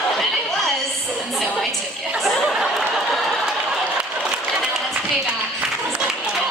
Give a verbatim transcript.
And it was, and so I took it. And now let's pay back.